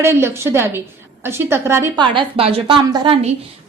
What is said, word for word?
लक्ष द्यावे अशी तक्रारी पाड्यात भाजपा आमदारांनी